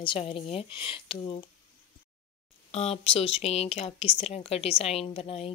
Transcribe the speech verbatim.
जा रही हैं, तो आप सोच रही हैं कि आप किस तरह का डिज़ाइन बनाएं,